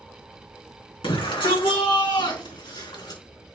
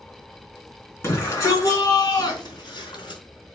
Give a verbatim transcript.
Come on!